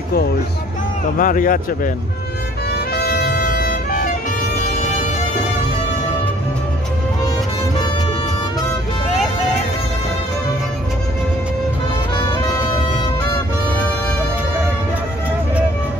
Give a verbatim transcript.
goes the mariachi band.